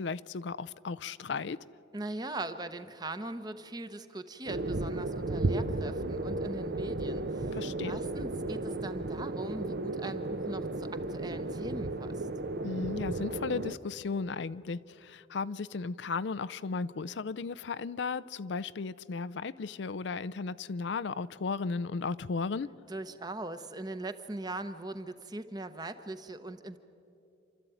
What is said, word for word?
Vielleicht sogar oft auch Streit? Naja, über den Kanon wird viel diskutiert, besonders unter Lehrkräften und in den Medien. Verstehe. Meistens geht es dann darum, wie gut ein Buch noch zu aktuellen Themen passt. Hm, ja, sinnvolle Diskussion eigentlich. Haben sich denn im Kanon auch schon mal größere Dinge verändert? Zum Beispiel jetzt mehr weibliche oder internationale Autorinnen und Autoren? Durchaus. In den letzten Jahren wurden gezielt mehr weibliche und